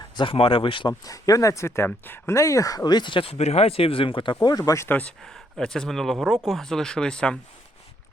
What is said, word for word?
за хмари вийшла. І вона цвіте. В неї листя часто зберігається і взимку також. Бачите, ось це з минулого року залишилися